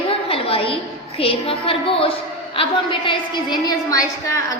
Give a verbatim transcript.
हलवाई, खेल का खरगोश। अब हम बेटा इसकी ज़हनी आजमाइश का